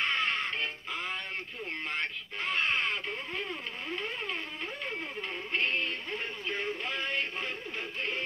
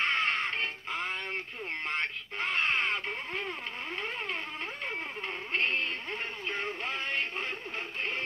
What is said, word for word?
I'm too much. Ah,